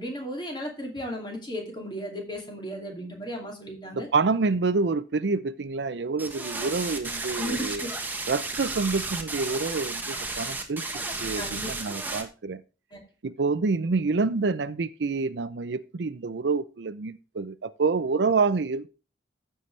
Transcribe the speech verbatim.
அப்படின்னும்போது என்னால திருப்பி அவன மன்னிச்சு ஏத்துக்க முடியாது, பேச முடியாது அப்படின்ற மாரி அம்மா இந்த சொல்லிட்டாங்க. பணம் என்பது ஒரு பெரிய பார்த்தீங்களா, எவ்வளவு பெரிய உறவை வந்து ஒரு ரத்த சொந்தத்தினுடைய உறவ வந்து இந்த பணம் பிரிச்சுருச்சு அப்படின்னு தான் நான் பார்க்கிறேன். இப்போ வந்து இனிமே இழந்த நம்பிக்கையை நாம எப்படி இந்த உறவுக்குள்ள மீட்பது? அப்போ உறவாக இரு